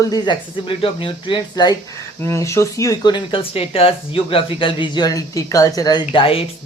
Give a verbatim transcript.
These accessibility of nutrients like um, socio-economical status, geographical, regionality, cultural, diets,